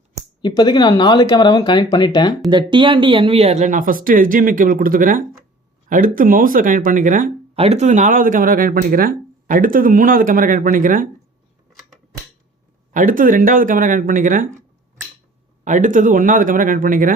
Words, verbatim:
இப்போதைக்கு நான் நாலு கேமராவும் கனெக்ட் பண்ணிட்டேன். இந்த டிஎன்டி என்விஆரில் நான் ஃபஸ்ட்டு ஹெச்டிஎம்ஐ கேபிள் கொடுத்துக்கிறேன். அடுத்து மவுஸை கனெக்ட் பண்ணிக்கிறேன். அடுத்தது நாலாவது கேமரா கனெக்ட் பண்ணிக்கிறேன். அடுத்தது மூணாவது கேமரா கனெக்ட் பண்ணிக்கிறேன். அடுத்தது ரெண்டாவது கேமரா கனெக்ட் பண்ணிக்கிறேன். அடுத்தது ஒன்றாவது கேமரா கனெக்ட் பண்ணிக்கிறேன்.